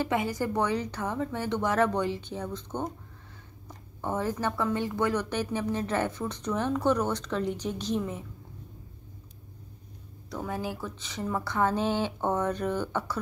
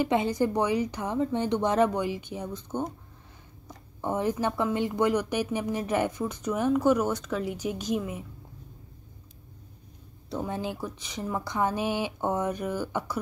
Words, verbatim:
पहले से बॉइल्ड था बट मैंने दोबारा बॉईल किया अब उसको। और इतना आपका मिल्क बॉईल होता है इतने अपने ड्राई फ्रूट्स जो हैं उनको रोस्ट कर लीजिए घी में। तो मैंने कुछ मखाने और अखरोट